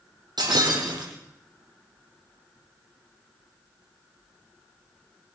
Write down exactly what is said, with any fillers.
(no speech)